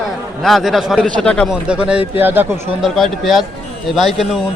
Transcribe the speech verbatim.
না যেটা সতেরোশো টাকা মন। দেখুন এই পেঁয়াজটা খুব সুন্দর কোয়ালিটি পেঁয়াজ, এই ভাই কিন্তু